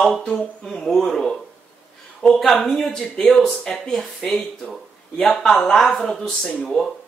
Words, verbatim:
alto um muro. O caminho de Deus é perfeito, e a palavra do Senhor